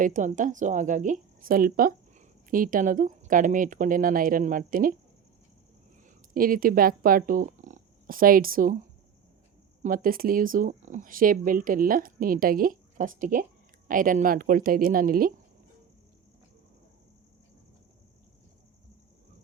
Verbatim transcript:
ಆಯಿತು ಅಂತ. ಸೊ ಹಾಗಾಗಿ ಸ್ವಲ್ಪ ಹೀಟ್ ಅನ್ನೋದು ಕಡಿಮೆ ಇಟ್ಕೊಂಡೆ ನಾನು ಐರನ್ ಮಾಡ್ತೀನಿ. ಈ ರೀತಿ ಬ್ಯಾಕ್ ಪಾರ್ಟು, ಸೈಡ್ಸು ಮತ್ತು ಸ್ಲೀವ್ಸು, ಶೇಪ್ ಬೆಲ್ಟ್ ಎಲ್ಲ ನೀಟಾಗಿ ಫಸ್ಟಿಗೆ ಐರನ್ ಮಾಡ್ಕೊಳ್ತಾ ಇದ್ದೀನಿ ನಾನಿಲ್ಲಿ.